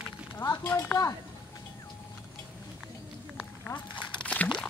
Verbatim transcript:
Aku aja. Hah?